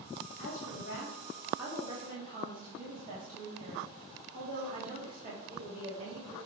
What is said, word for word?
As for the raft, I will recommend Thomas to do his best to repair it, although I don't expect it will be of any